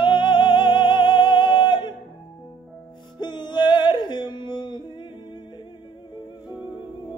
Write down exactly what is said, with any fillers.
Let him